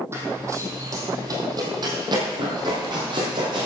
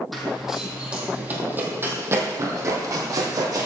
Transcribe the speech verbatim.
(no speech)